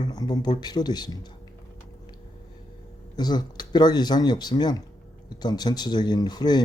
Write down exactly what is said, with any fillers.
한번 볼 필요도 있습니다. 그래서 특별하게 이상이 없으면 일단 전체적인 프레임